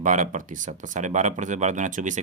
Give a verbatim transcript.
बारह प्रतिशत, तो साढ़े बारह प्रतिशत बारह दूना चौबीस